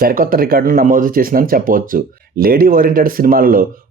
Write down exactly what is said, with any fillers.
సరికొత్త రికార్డును నమోదు చేసిందని చెప్పవచ్చు. లేడీ ఓరియంటెడ్ సినిమాలలో